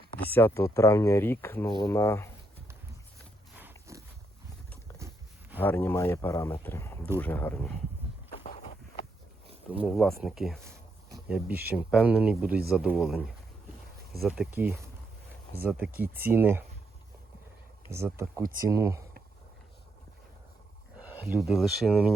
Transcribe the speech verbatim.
десятого травня рік, ну вона гарні має параметри, дуже гарні. Тому власники, я більш чим впевнений, будуть задоволені. За такі, за такі ціни, за таку ціну люди лишили мені.